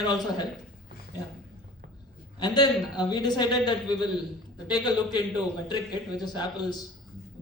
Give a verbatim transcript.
also help. Yeah. And then uh, we decided that we will take a look into Metric Kit, which is Apple's